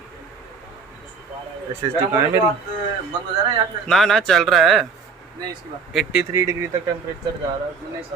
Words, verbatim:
SSD कहाँ है मेरी? बंद हो जा रहा है यार। ना ना चल रहा है। नहीं इसकी बात। तिरासी डिग्री तक टेम्परेचर जा रहा है।